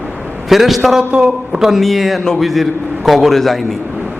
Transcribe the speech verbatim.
ফেরেশতারা তো ওটা নিয়ে নবীজির কবরে যায়নি।